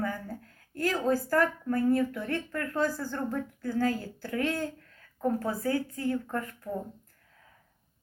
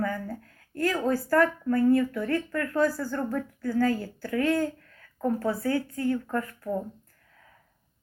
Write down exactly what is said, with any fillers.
мене. І ось так мені в торік прийшлося зробити для неї три композиції в кашпо.